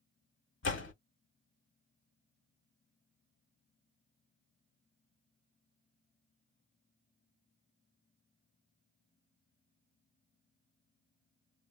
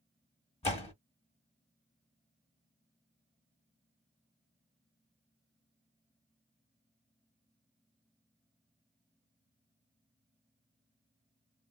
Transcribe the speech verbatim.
(no speech)